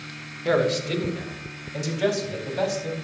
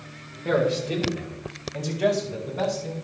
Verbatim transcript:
Harris didn't care and suggested that the best thing